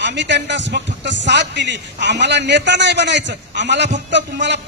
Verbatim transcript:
आम्ही त्यांना फक्त साथ दिली. आम्हाला नेता नाही बनायचं, आम्हाला फक्त तुम्हाला